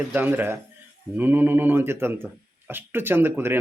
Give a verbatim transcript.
ಇದ್ದ ಅಂದ್ರೆ ನುನು ನುನು ಅಂತಿತ್ತಂತ. ಅಷ್ಟು ಚಂದ ಕುದುರೆ